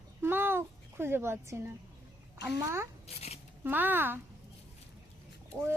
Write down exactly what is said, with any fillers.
মাও খুঁজে পাচ্ছি না। মা মা